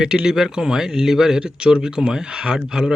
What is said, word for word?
fatty liver কমায়, লিভারের চর্বি কমায়, হার্ট ভালো